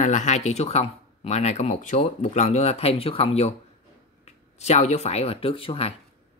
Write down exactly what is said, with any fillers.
Này là hai chữ số không, mà này có một số, một lần chúng ta thêm số không vô sau dấu phẩy và trước số hai.